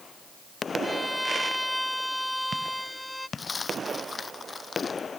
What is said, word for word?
(no speech)